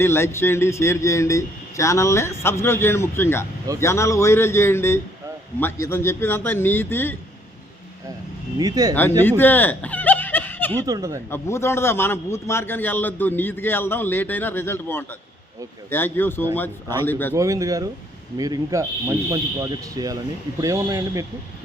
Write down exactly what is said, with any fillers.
Like చేయండి, share చేయండి, ఛానల్ని సబ్స్క్రైబ్ చేయండి. ముఖ్యంగా జనాలు వైరల్ చేయండి. ఇతను చెప్పినంతా నీతి నీతే నీతే బూత్ ఉండదండి. బూత్ ఉండదా? మనం బూత్ మార్గానికి వెళ్ళొద్దు, నీతిగా వెళ్దాం. లేట్ అయినా రిజల్ట్ బాగుంటుంది. Thank you so much. All the best. Govind గారు, మీరు ఇంకా మంచి మంచి ప్రాజెక్ట్స్ చేయాలని. ఇప్పుడు ఏమున్నాయండి మీకు?